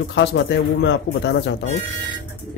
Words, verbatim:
जो खास बातें हैं वो मैं आपको बताना चाहता हूँ।